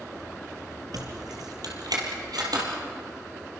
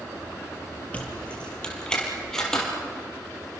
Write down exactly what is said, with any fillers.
(no speech)